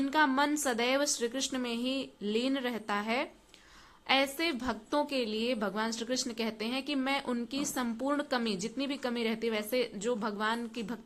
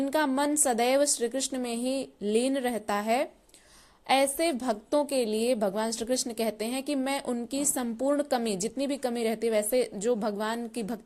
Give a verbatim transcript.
जिनका मन सदैव श्री कृष्ण में ही लीन रहता है, ऐसे भक्तों के लिए भगवान श्री कृष्ण कहते हैं कि मैं उनकी संपूर्ण कमी, जितनी भी कमी रहती है, वैसे जो भगवान की भक्ति